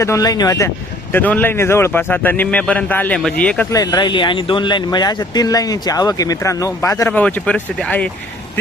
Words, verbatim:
दोन लाईनी होत्या त्या दोन लाईनी जवळपास आता निम्म्यापर्यंत आले, म्हणजे एकच लाईन राहिली आणि दोन लाईन म्हणजे अशा तीन लाईनीची आवक आहे मित्रांनो. बाजारभावाची परिस्थिती आहे